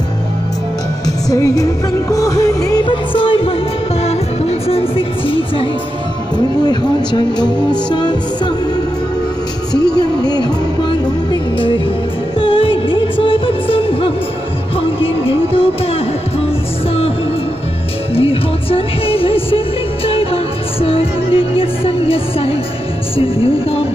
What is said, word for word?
誰緣分過去你不再問，不懂珍惜此際，每每看着我傷心，只因你看慣我的淚痕，對你再不震撼，看見了都不痛心。如何像戲裏說的對白，想戀一生一世，說了當